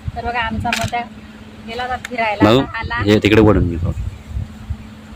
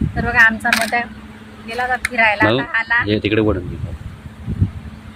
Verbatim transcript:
तर बघा आमचा मोठ्या गेला होता फिरायला, आला हे तिकडे वळून गेलो.